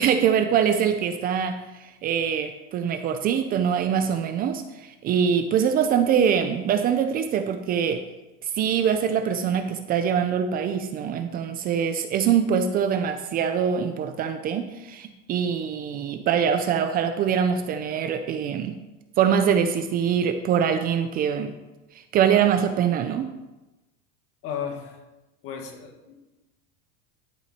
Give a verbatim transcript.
hay que ver cuál es el que está eh, pues mejorcito, ¿no? Ahí más o menos. Y pues es bastante, bastante triste porque sí va a ser la persona que está llevando el país, ¿no? Entonces es un puesto demasiado importante y vaya, o sea, ojalá pudiéramos tener eh, formas de decidir por alguien que, que valiera más la pena, ¿no? Ah, pues